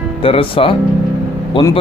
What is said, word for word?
Teresa ஒன்பது